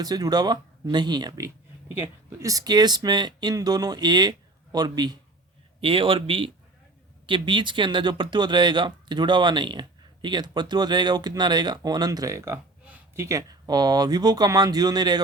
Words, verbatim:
से जुड़ा हुआ नहीं है अभी, ठीक है। तो इस केस में इन दोनों ए और बी ए और बी के बीच के अंदर जो प्रतिरोध रहेगा ये जुड़ा हुआ नहीं है, ठीक है। तो प्रतिरोध रहेगा वो कितना रहेगा, वो अनंत रहेगा, ठीक है। और विभव का मान जीरो नहीं रहेगा,